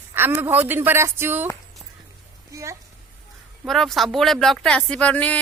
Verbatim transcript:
आम बहुत दिन पर आसचु मोर सब ब्लॉग टा आसी पारनी